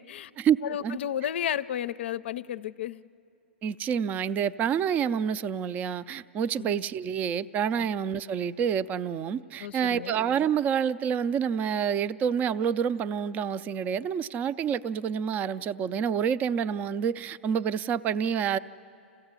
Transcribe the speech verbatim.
அது கொஞ்சம் உதவியா இருக்கும் எனக்கு அத பண்ணிக்கிறதுக்கு. நிச்சயமா. இந்த பிராணாயாமம்னு சொல்லுவோம் இல்லையா? மூச்சு ம். பயிற்சியிலேயே பிராணாயாமம்னு சொல்லிட்டு பண்ணுவோம். ஓ! அ இப்ப சரிங்க. ஆரம்ப காலத்தில வந்து நம்ம எடுத்தோனே அவ்ளோ தூரம் பண்ணணுன்ட்டுலாம் அவசியம் கிடையாது. நம்ம ஸ்டார்ட்டிங்கில கொஞ்சம் கொஞ்சமா ஆரம்பிச்சா போதும். ஏன்னா ஒரே டைம்ல நம்ம வந்து ரொம்ப பெருசா பண்ணி